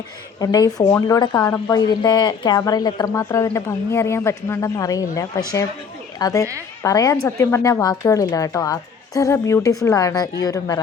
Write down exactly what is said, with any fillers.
എൻ്റെ ഈ ഫോണിലൂടെ കാണുമ്പോൾ ഇതിൻ്റെ ക്യാമറയിൽ എത്രമാത്രം അതിൻ്റെ ഭംഗി അറിയാൻ പറ്റുന്നുണ്ടെന്ന് അറിയില്ല. പക്ഷേ അത് പറയാൻ സത്യം പറഞ്ഞാൽ വാക്കുകളില്ല കേട്ടോ. അത്ര ബ്യൂട്ടിഫുള്ളാണ് ഈ ഒരു മിറർ.